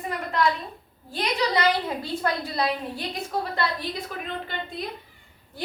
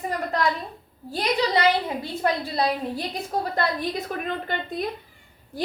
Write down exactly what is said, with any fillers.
मैं बता रही हूँ, ये जो लाइन है, बीच वाली जो लाइन है, ये किसको बता ये किसको डिनोट करती है?